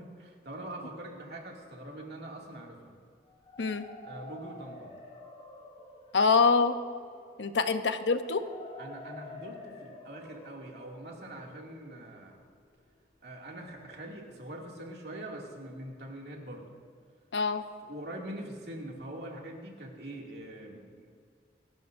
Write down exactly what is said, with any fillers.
لو انا بقى افكرك بحاجه هتستغربي ان انا اصلا عارفها. امم آه بوجي وطمطم. اه انت انت حضرته؟ انا انا حضرته في الاواخر قوي، او مثلا عشان آه آه انا خ- خالي صغير في السن شويه، بس من من الثمانينات برضه، اه وقريب مني في السن، فهو الحاجات دي كانت ايه, إيه